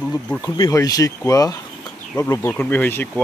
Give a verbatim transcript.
Burkhun bi hoishi kwa. Rob lo burkhun bi hoishi kwa.